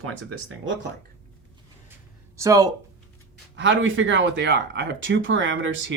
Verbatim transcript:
points of this thing look like. So how do we figure out what they are? I have two parameters here.